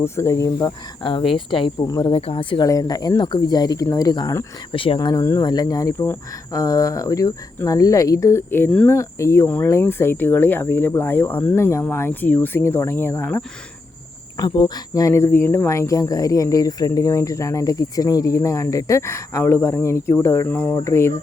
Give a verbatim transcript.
Use കഴിയുമ്പോൾ വേസ്റ്റായി പോകും, വെറുതെ കാശ് കളയണ്ട എന്നൊക്കെ വിചാരിക്കുന്നവർ കാണും. പക്ഷേ അങ്ങനെ ഒന്നുമല്ല. ഞാനിപ്പോൾ ഒരു നല്ല ഇത് എന്ന് ഈ ഓൺലൈൻ സൈറ്റുകളിൽ അവൈലബിൾ ആയോ അന്ന് ഞാൻ വാങ്ങിച്ച് യൂസിങ് തുടങ്ങിയതാണ്. അപ്പോൾ ഞാനിത് വീണ്ടും വാങ്ങിക്കാൻ കാര്യം എൻ്റെ ഒരു ഫ്രണ്ടിന് വേണ്ടിയിട്ടാണ്. എൻ്റെ കിച്ചണിൽ ഇരിക്കുന്നത് കണ്ടിട്ട് അവൾ പറഞ്ഞ് എനിക്കൂടെ ഒരെണ്ണം ഓർഡർ ചെയ്ത്